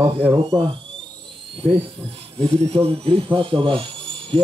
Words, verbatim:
auch Europa fest natürlich schon im Griff hat, aber